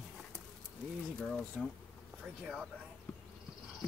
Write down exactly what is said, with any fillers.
Easy, girls. Don't freak out.